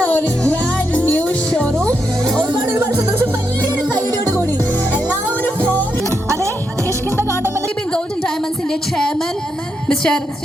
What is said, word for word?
ഒരു brand new showroom. ഒരുപാട് ഒരുപാട് സന്തോഷം. വലിയൊരു കൈയോട് കൂടി എല്ലാവരും അതെ കിഷ്കിന്ത ഗോൾഡൻ ഡയമണ്ട്സിന്റെ ചെയർമാൻ മിസ്റ്റർ